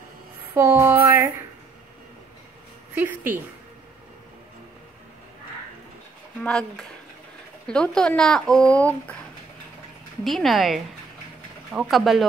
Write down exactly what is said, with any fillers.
four fifty. Magluto na og dinner o kabalo.